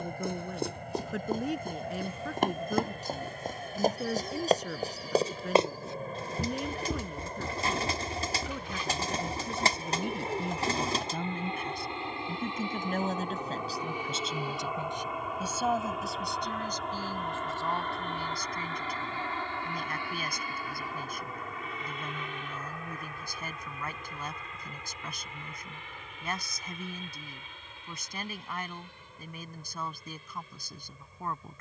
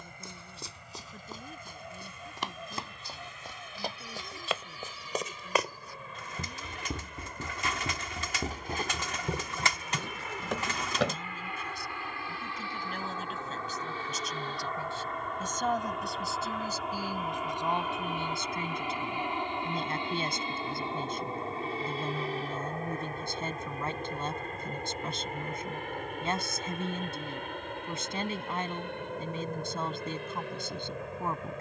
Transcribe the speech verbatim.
and go away. But believe me, I am partly devoted to you, and if there is any service that I could render you, you may employ me without pay. However, in the presence of immediate danger you are dumb and passive, and could think of no other defence than Christian resignation. They saw that this mysterious being was resolved to remain a stranger to them, and they acquiesced with resignation. The venerable man, moving his head from right to left with an expressive motion, yes, heavy indeed, for standing idle, they made themselves the accomplices of a horrible